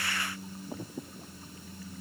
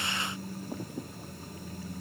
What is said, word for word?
(no speech)